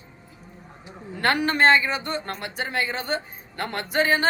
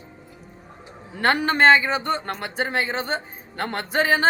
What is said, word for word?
ನನ್ನ ಮ್ಯಾಗಿರೋದು ನಮ್ಮ ಅಜ್ಜರ ಮ್ಯಾಗಿರೋದು ನಮ್ಮ ಅಜ್ಜರ್ ಏನ